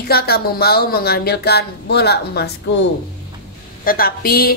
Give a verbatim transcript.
jika kamu mau mengambilkan bola emasku. Tetapi